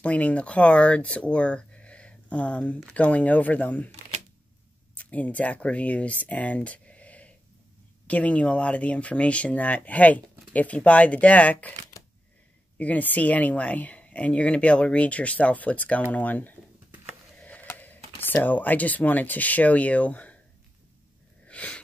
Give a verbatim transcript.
explaining the cards or um, going over them in deck reviews and giving you a lot of the information that, hey, if you buy the deck, you're going to see anyway, and you're going to be able to read yourself what's going on. So I just wanted to show you